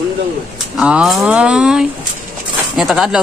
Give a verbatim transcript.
Ah. Nya tagadlaw